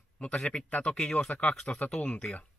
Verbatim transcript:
Mutta se pitää toki juosta kaksitoista tuntia.